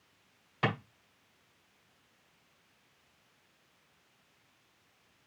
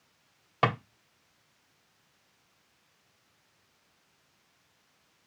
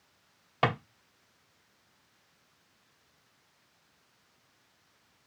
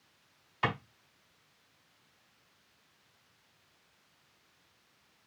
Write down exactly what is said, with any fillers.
(no speech)